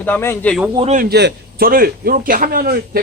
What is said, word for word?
그 다음에 이제 요거를 이제 저를 이렇게 화면을